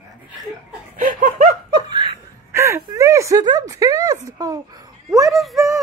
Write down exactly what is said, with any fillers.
Nisha, them tears though. What is that?